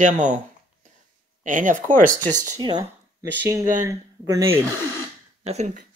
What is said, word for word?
demo. And of course, just, you know, machine gun grenade. Nothing